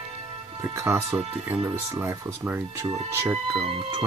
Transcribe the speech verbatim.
Picasso, at the end of his life, was married to a Czech um,